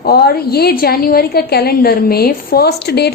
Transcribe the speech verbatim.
और ये जनवरी का कैलेंडर में फर्स्ट डेट